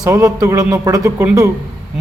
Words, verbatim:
ಸವಲತ್ತುಗಳನ್ನು ಪಡೆದುಕೊಂಡು